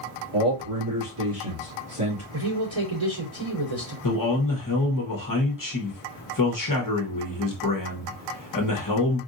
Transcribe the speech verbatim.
All perimeter stations send... But he will take a dish of tea with us to... Till on the helm of a high chief fell shatteringly his brand, and the helm